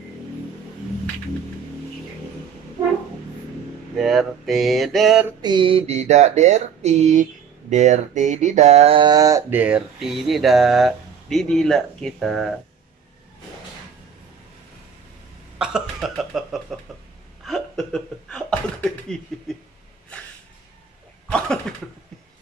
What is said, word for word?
Derte, derti, tidak derti, derti, tidak, derti, tidak, didila kita. Aku di.